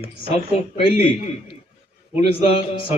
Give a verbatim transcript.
ਸਭ ਤੋਂ ਪਹਿਲੀ ਪੁਲਿਸ ਦਾ